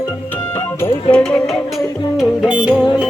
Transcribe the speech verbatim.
ಕೈಗಳಲ್ಲಿ ಮೈಗೂಡಿದ